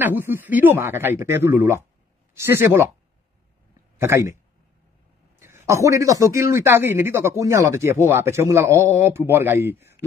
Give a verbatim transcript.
那胡是水多嘛，可以不带住路路了，谢谢不了，他可以没？啊，或者这个手机累大个，你这个姑娘老的解剖啊，不全部了哦，不包的个。